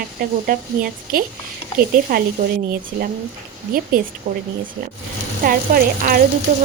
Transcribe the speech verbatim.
একটা গোটা পেঁয়াজকে কেটে ফালি করে নিয়েছিলাম, দিয়ে পেস্ট করে নিয়েছিলাম। তারপরে আরও দুটো